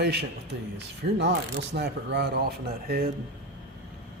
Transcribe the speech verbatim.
Patient with these. If you're not, you'll snap it right off in that head.